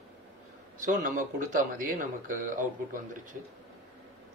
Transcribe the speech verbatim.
So நம்ம கொடுத்த மாதிரியே நமக்கு அவுட்புட் வந்துருச்சு.